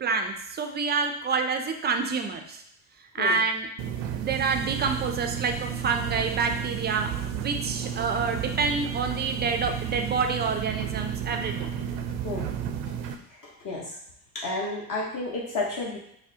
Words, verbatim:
plants. So we are called as the consumers. And there are decomposers like fungi, bacteria, which uh, depend on the dead, dead body organisms, everything. Oh. Yes, and I think it's such a